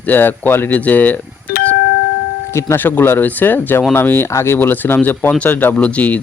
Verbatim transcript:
quality যে কীটনাশকগুলো রয়েছে, যেমন আমি আগে বলেছিলাম যে পঞ্চাশ ডাব্লিউ জি